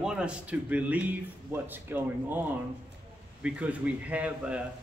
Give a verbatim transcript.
want us to believe what's going on because we have a